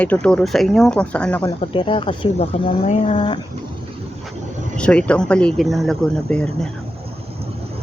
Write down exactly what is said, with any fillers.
Ituturo sa inyo kung saan ako nakatira kasi baka mamaya. So ito ang paligid ng Laguna Verde.